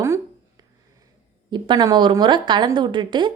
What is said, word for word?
இப்போ நம்ம ஒரு முறை கலந்து விட்டுட்டு